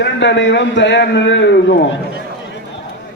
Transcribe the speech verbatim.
இரண்டு அணிகளும் தயார் நிலையில் இருக்கும்.